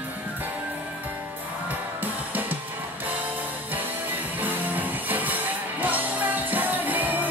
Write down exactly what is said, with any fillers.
(no speech)